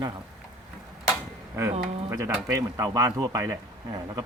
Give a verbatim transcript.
นะครับเออ มันก็จะดังเป๊ะเหมือนเตาบ้านทั่วไปแหละแล้วก็